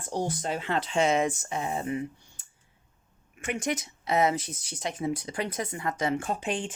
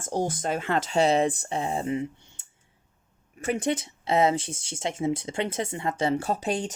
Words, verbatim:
also had hers um, printed. Um, she's she's taken them to the printers and had them copied.